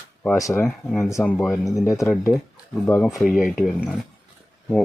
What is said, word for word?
Washer അങ്ങനത്തെ സംഭവമായിരുന്നു. ഇതിൻ്റെ ത്രെഡ് ഉൾഭാഗം ഫ്രീ ആയിട്ട് വരുന്നതാണ്.